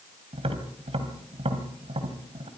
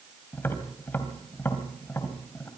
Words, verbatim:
(no speech)